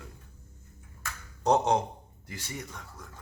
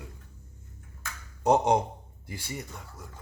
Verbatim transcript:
Uh-oh. Do you see it? Look, look, look.